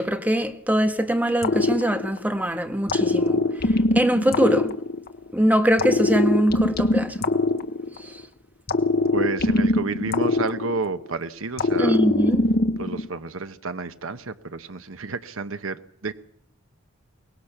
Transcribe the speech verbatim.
Yo creo que todo este tema de la educación se va a transformar muchísimo en un futuro. No creo que esto sea en un corto plazo. Pues en el COVID vimos algo parecido, o sea, uh-huh. pues los profesores están a distancia, pero eso no significa que sean de, de